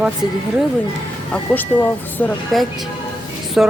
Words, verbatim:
двадцять гривень, а коштував сорок п'ять сорок.